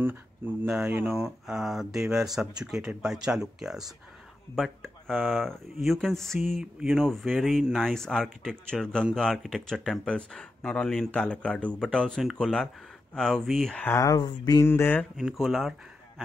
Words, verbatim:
uh, you know uh, they were subjugated by Chalukyas. But uh, you can see, you know, very nice architecture, Ganga architecture temples, not only in Talakadu but also in Kolar. Uh, we have been there in Kolar,